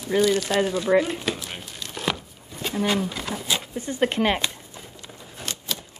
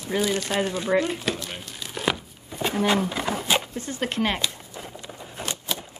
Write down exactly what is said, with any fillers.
really the size of a brick. And then this is the Kinect.